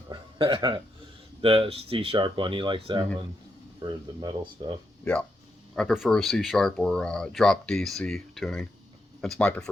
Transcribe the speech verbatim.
The C-sharp one, he likes that mm-hmm. one for the metal stuff. Yeah, I prefer a C-sharp or uh, drop D C tuning. That's my preferred.